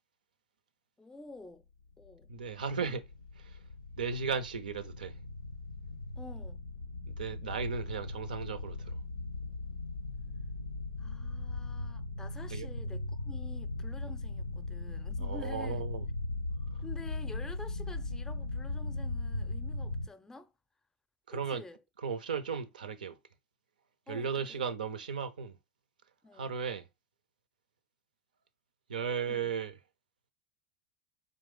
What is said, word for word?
오, 오, 근데 하루에 네 시간씩 일해도 돼. 어. 근데 나이는 그냥 정상적으로 들어. 아, 나 되게, 사실 내 꿈이 블루정생이었거든. 근데, 어, 근데 열여덟 시간씩 일하고 블루정생은 의미가 없지 않나? 그러면, 그치? 그럼 옵션을 좀 다르게 해볼게. 어, 어떻게? 열여덟 시간 너무 심하고, 어. 하루에 응. 열,